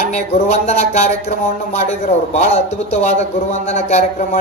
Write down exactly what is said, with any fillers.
ಗುರುವಂದನಾ ಕಾರ್ಯಕ್ರಮವನ್ನು ಮಾಡಿದ್ರು. ಅವ್ರು ಬಹಳ ಅದ್ಭುತವಾದ ಗುರುವಂದನಾ ಕಾರ್ಯಕ್ರಮ